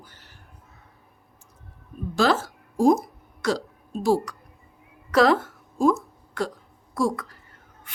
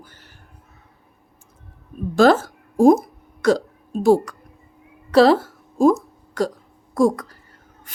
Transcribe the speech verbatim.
ब उ क बुक, क उ क कुक,